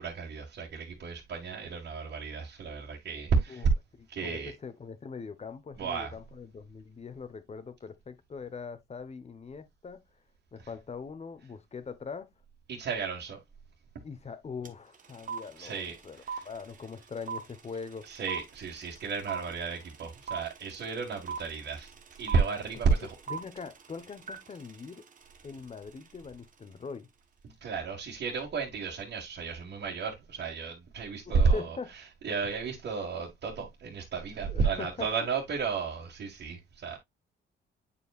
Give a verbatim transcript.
pura calidad. O sea, que el equipo de España era una barbaridad. La verdad que... Uf, con que ese, con ese mediocampo, ese buah, mediocampo del dos mil diez lo recuerdo perfecto. Era Xavi, Iniesta, me falta uno, Busquets atrás. Y Xabi Alonso. Y Sa Uf, Xabi Alonso. Sí. Pero, claro, cómo extraño ese juego. Sí, sí, sí, es que era una barbaridad de equipo. O sea, eso era una brutalidad. Y luego arriba pues de... Ven acá, tú alcanzaste a vivir el Madrid de Van Nistelrooy. Claro, sí, sí, yo tengo cuarenta y dos años, o sea, yo soy muy mayor, o sea, yo he visto, yo he visto todo en esta vida, o sea, no, todo no, pero sí, sí, o sea,